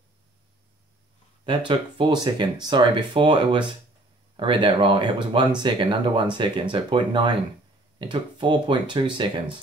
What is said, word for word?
That took four seconds. Sorry, before it was, I read that wrong. It was one second, under one second, so zero point nine. It took four point two seconds.